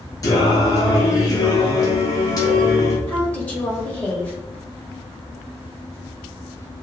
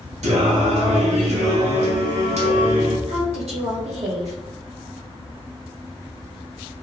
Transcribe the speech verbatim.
How did you all behave?